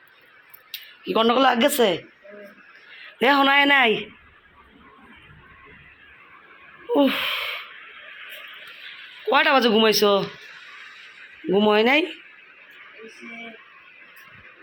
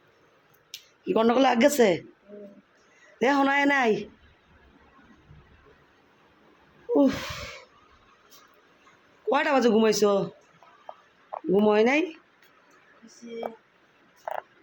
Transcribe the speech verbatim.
কি গন্ডগোল লাগ গেছে? এখন আয় নাই। উফ, কয়টা বাজে ঘুমাইছ? ঘুম হয় নাই?